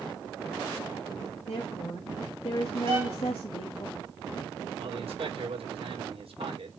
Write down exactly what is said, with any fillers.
Therefore, there is no necessity for... Well, the inspector wasn't examining his pocket.